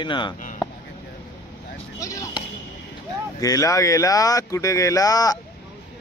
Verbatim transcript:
ना गेला गेला कुठे गेला?